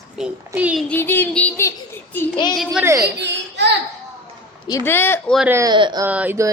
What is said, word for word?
இது ஒரு இது